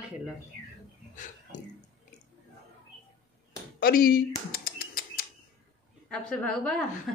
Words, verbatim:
अरे आपसे भागवा।